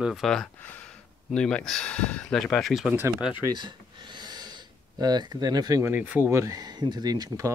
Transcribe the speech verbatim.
of uh, Numax leisure batteries, one ten batteries. Uh, then everything running forward into the engine compartment.